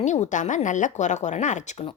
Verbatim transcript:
தண்ணி ஊற்றாமல் நல்லா குறை குறைன்னு அரைச்சிக்கணும்.